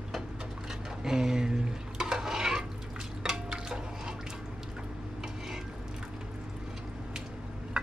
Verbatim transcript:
And